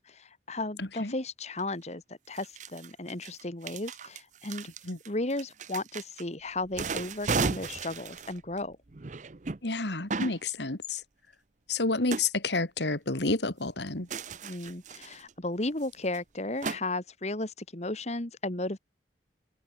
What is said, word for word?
how they'll Okay. face challenges that test them in interesting ways, and Mhm. readers want to see how they overcome their struggles and grow. Yeah, that makes sense. So, what makes a character believable then? Mm. A believable character has realistic emotions and motivations